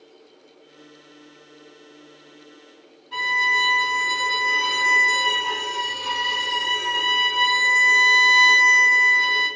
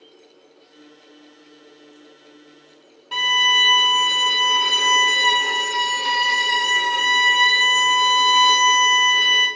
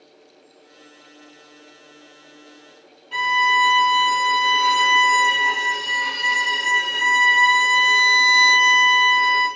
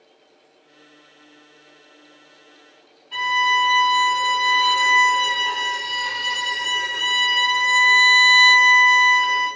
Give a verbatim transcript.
(no speech)